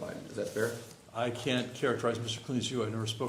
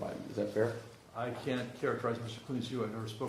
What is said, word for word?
Is that fair? I can't characterize Mister Cleasy's view. I never spoke